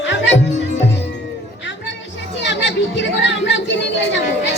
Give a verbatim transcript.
আমরা আমরা এসেছি আমরা বিক্রি করে আমরাও কিনে নিয়ে যাব।